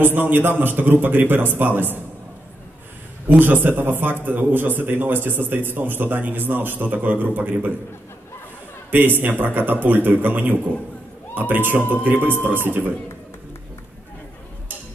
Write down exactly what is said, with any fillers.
Узнал недавно, что группа Грибы распалась. Ужас этого факта, ужас этой новости состоит в том, что Даня не знал, что такое группа Грибы. Песня про катапульту и каменюку. А при чем тут грибы, спросите вы?